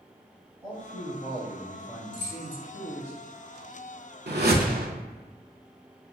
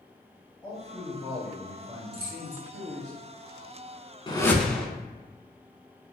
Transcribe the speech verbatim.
All through the volume, we find the same truths